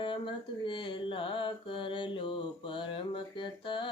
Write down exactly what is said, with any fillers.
अमृत वेला कर लो परम के